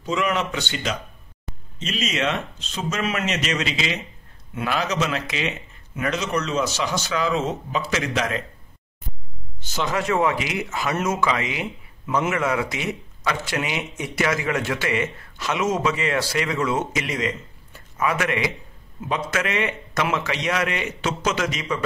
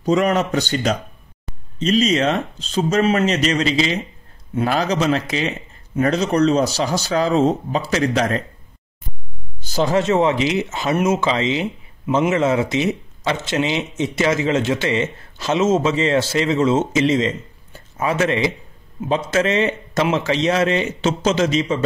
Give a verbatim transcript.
ಪುರಾಣ ಪ್ರಸಿದ್ಧ. ಇಲ್ಲಿಯ ಸುಬ್ರಹ್ಮಣ್ಯ ದೇವರಿಗೆ, ನಾಗಬನಕ್ಕೆ ನಡೆದುಕೊಳ್ಳುವ ಸಹಸ್ರಾರು ಭಕ್ತರಿದ್ದಾರೆ. ಸಹಜವಾಗಿ ಹಣ್ಣು, ಕಾಯಿ, ಮಂಗಳಾರತಿ, ಅರ್ಚನೆ ಇತ್ಯಾದಿಗಳ ಜೊತೆ ಹಲವು ಬಗೆಯ ಸೇವೆಗಳು ಇಲ್ಲಿವೆ. ಆದರೆ ಭಕ್ತರೇ ತಮ್ಮ ಕೈಯಾರೆ ತುಪ್ಪದ ದೀಪ